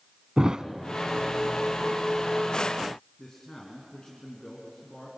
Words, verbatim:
This town, which had been built to bar